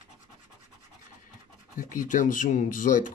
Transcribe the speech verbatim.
Aqui temos um dezoito